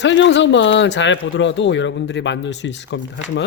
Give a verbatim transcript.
설명서만 잘 보더라도 여러분들이 만들 수 있을 겁니다. 하지만